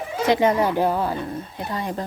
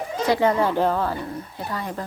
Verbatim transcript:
เสร็จแล้วเดี๋ยวให้ท่านให้เบิ่ง